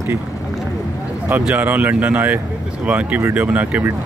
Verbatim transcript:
की अब जा रहा हूँ लंदन आए, वहाँ की वीडियो बना के